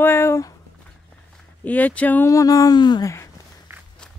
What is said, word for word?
Huevo. Y echen humo, no, hombre.